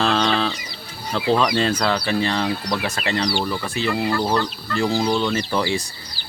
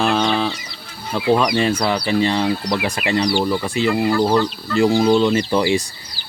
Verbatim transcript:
uh, nakuha niya yan sa kanyang, kumbaga sa kanyang lolo, kasi yung lolo, yung lolo nito is